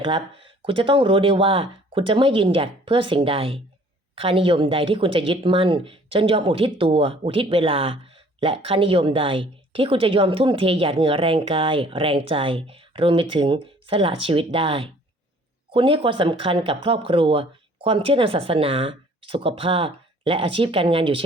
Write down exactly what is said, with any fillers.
ครับคุณจะต้องรู้ด้วยว่าคุณจะไม่ยืนหยัดเพื่อสิ่งใดค่านิยมใดที่คุณจะยึดมั่นจนยอมอุทิศตัวอุทิศเวลาและค่านิยมใดที่คุณจะยอมทุ่มเทหยาดเหงื่อแรงกายแรงใจรวมไปถึงสละชีวิตได้คุณให้ความสำคัญกับครอบครัวความเชื่อทางศาสนาสุขภาพและอาชีพการงานอยู่